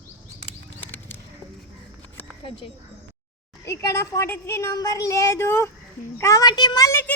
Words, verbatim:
ఇక్కడ forty three number లేదు కాబట్టి మళ్ళీ